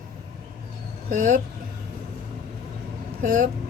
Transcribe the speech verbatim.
ปึ๊บปึ๊บ